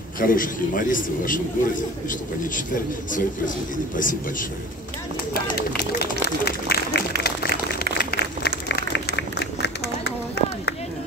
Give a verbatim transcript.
Хороших юмористов в вашем городе, и чтобы они читали свои произведения. Спасибо большое.